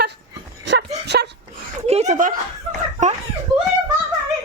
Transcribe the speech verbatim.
কি হচ্ছে তোর?